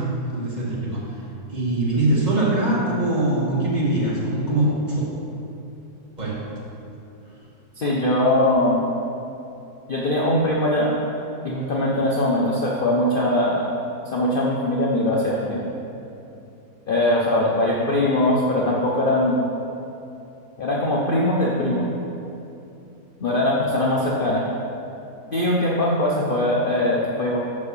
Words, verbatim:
de ese típico. ¿Y viniste sola acá? ¿Cómo, con quién vivías? ¿Cómo, cómo fue? Sí, yo, yo tenía un primo allá y justamente en ese momento se fue mucha, o sea, mucha de mi familia migró hacia Argentina. Eh, o sea, varios primos, pero tampoco eran, eran como primos de primos, no eran las personas más cercanas. Y un tiempo después se fue, eh, se fue